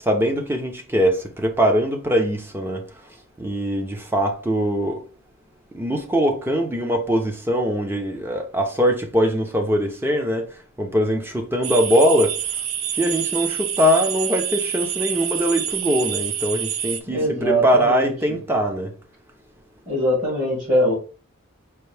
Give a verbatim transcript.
sabendo o que a gente quer, se preparando para isso, né? E de fato nos colocando em uma posição onde a sorte pode nos favorecer, né? Como, por exemplo, chutando a bola. Se a gente não chutar, não vai ter chance nenhuma dela ir pro gol, né? Então a gente tem que Exatamente. se preparar e tentar, né? Exatamente, é.